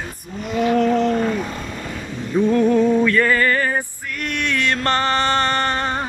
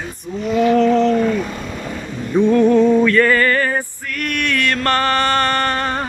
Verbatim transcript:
Luye sima